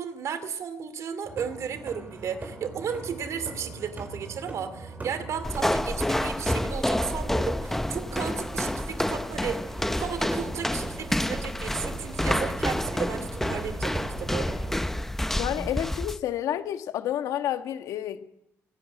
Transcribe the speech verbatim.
nerede son bulacağını öngöremiyorum bile. Ya umarım ki denirse bir şekilde tahta geçer ama yani ben tahta geçmediği bir şey olacağını sanmıyorum. Çok kaotik bir şekilde kitapları havada bulacak bir şekilde bitirecek geçiyor. Çünkü yazarın kendisi de bence çok öğrenecek kitabı. Yani evet, çünkü seneler geçti. Adamın hala bir e,